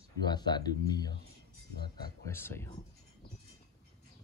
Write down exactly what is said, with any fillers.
You are sad to me, you are sad question.